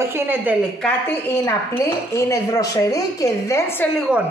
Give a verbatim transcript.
Όχι, είναι τελικάτη, είναι απλή, είναι δροσερή και δεν σε λιγώνει.